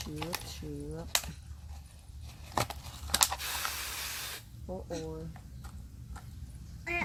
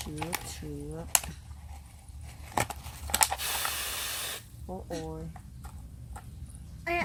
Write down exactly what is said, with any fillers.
เชือบเชือบโอ้โอ้ย